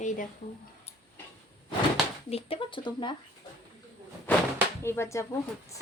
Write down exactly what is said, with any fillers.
এই দেখো, দেখতে পাচ্ছ তোমরা। এবার যাব হচ্ছে